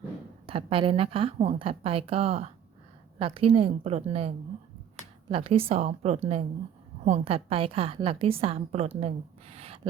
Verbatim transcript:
ถัดไปเลยนะคะห่วงถัดไปก็หลักที่หนึ่งปลดหนึ่งหลักที่สองปลดหนึ่งห่วงถัดไปค่ะหลักที่สามปลดหนึ่ง